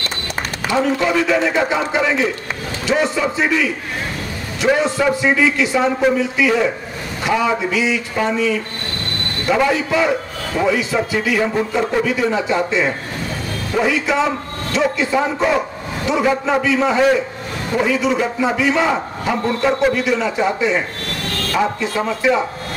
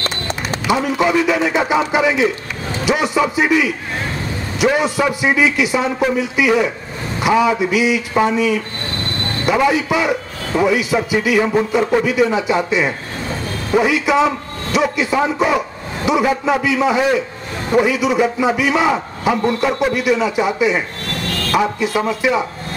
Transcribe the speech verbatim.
हम इनको भी देने का काम करेंगे। जो सब्सिडी जो सब्सिडी किसान को मिलती है खाद, बीज, पानी, दवाई पर, वही सब्सिडी हम बुनकर को भी देना चाहते हैं। वही काम जो किसान को दुर्घटना बीमा है, वही दुर्घटना बीमा हम बुनकर को भी देना चाहते हैं। आपकी समस्या